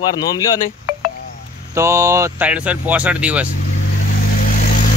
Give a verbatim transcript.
વાર નોમ લ્યો ને તો ત્રણસો પોસઠ દિવસ